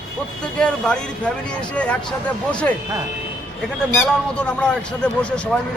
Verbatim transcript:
প্রত্যেকের বাড়ির ফ্যামিলি এসে একসাথে বসে, হ্যাঁ এখানে মেলার মতন আমরা একসাথে বসে সবাই মিলে